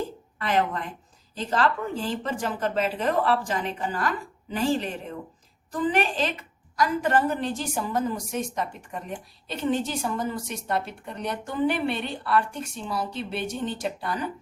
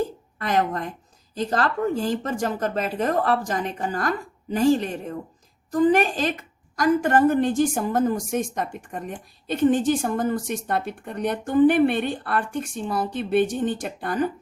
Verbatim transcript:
आया हुआ है। एक आप यहीं पर जमकर बैठ गए हो, आप जाने का नाम नहीं ले रहे हो। तुमने एक अंतरंग निजी संबंध मुझसे स्थापित कर लिया, एक निजी संबंध मुझसे स्थापित कर लिया। तुमने मेरी आर्थिक सीमाओं की बेचैनी चट्टान